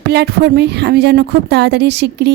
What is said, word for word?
প্ল্যাটফর্মে আমি যেন খুব তাড়াতাড়ি শিগগিরই